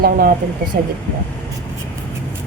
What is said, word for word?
lang natin to sa gitna.